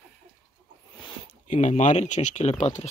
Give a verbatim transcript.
I mai mare, cinci virgulă patru